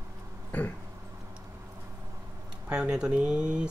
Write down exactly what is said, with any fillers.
ไพโอเนียร์ตัวนี้